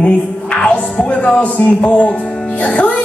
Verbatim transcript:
Nicht ausbord aus dem Boot.